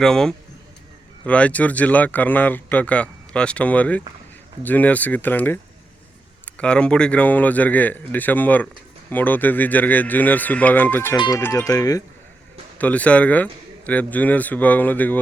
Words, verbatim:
గ్రామం రాయచూరు జిల్లా కర్ణాటక రాష్ట్రం వారి జూనియర్ సిగిత్తలండి. కారంపూడి గ్రామంలో జరిగే డిసెంబర్ మూడవ తేదీ జరిగే జూనియర్స్ విభాగానికి వచ్చినటువంటి జత ఇవి. తొలిసారిగా రేపు జూనియర్స్ విభాగంలో దిగబోతుంది.